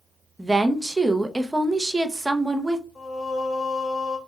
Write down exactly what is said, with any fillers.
Then, too, if only she had someone with